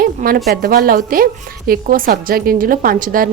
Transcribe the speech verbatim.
మన పెద్దవాళ్ళు అయితే ఎక్కువ సబ్జా గింజలు పంచదార